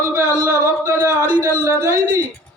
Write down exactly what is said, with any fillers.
বলবে আল্লাহ রব্বানা আরিনাল লাযাইনি